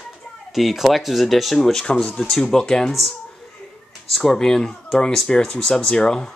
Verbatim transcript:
The collector's edition, which comes with the two bookends, Scorpion throwing a spear through Sub-Zero.